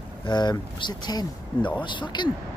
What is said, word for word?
Um, was it ten? No, it's fucking